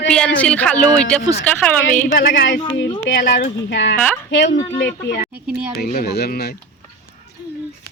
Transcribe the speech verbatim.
পিয়ানছিল খালো এটা ফুচকা খাম আমি দিবা লাগা আছিল তেল আৰু হিহা হেও নুতলে এতিয়া সেইখিনি আৰু ভেজাল নাই